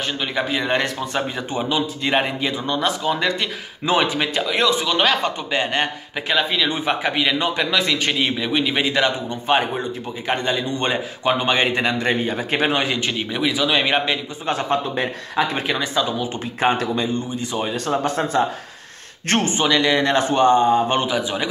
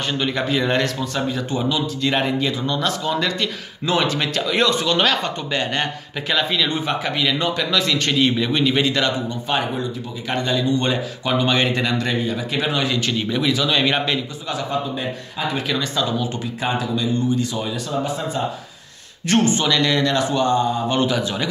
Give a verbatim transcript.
facendoli capire la responsabilità tua, non ti tirare indietro, non nasconderti, noi ti mettiamo, io secondo me ha fatto bene, eh, perché alla fine lui fa capire, no, per noi sei incedibile, quindi veditela tu, non fare quello tipo che cade dalle nuvole quando magari te ne andrai via, perché per noi sei incedibile, quindi secondo me Mirabelli in questo caso ha fatto bene, anche perché non è stato molto piccante come lui di solito, è stato abbastanza giusto nelle, nella sua valutazione.